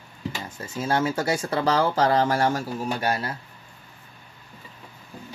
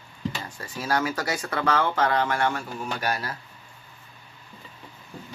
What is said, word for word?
Yan, so, isingin namin to guys sa trabaho para malaman kung gumagana.